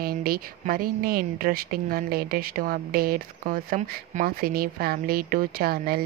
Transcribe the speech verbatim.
చేయండి. మరిన్ని interesting and latest updates కోసం మా సినీ ఫ్యామిలీ టూ ఛానల్